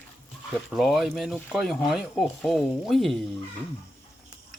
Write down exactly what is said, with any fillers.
เรียบร้อยเมนูก้อยหอยโอ้โห